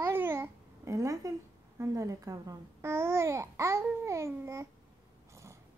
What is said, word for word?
El ángel, ándale, cabrón.